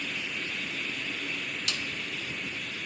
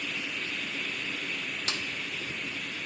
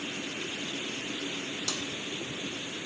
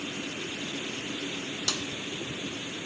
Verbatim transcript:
(no speech)